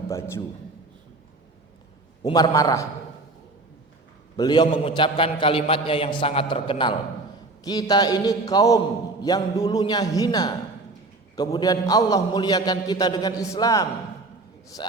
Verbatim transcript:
baju. Umar marah. Beliau mengucapkan kalimatnya yang sangat terkenal. Kita ini kaum yang dulunya hina, kemudian Allah muliakan kita dengan Islam.